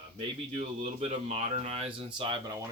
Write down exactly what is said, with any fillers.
maybe do a little bit of modernize inside, but I want